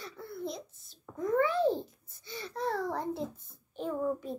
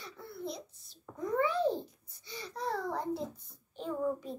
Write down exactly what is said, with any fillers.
It's great. Oh, and it's it will be